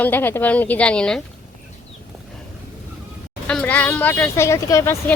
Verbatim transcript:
দেখাতে পারবো নাকি জানি না। আমরা মোটরসাইকেল থেকে ওই পাশ থেকে